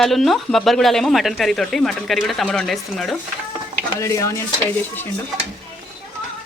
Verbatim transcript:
వాళ్ళు బబ్బర్ కూడా ఏమో మటన్ కర్రీ తోటి మటన్ కర్రీ కూడా తమ్ముడు వండేస్తున్నాడు. Already onions fry చేసేసిండు.